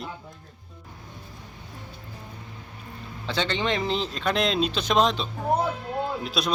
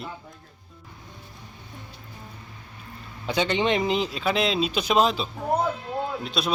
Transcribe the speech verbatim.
আচ্ছা কাকিমা, এমনি এখানে নিত্য সেবা হয় তো? নিত্য সেবা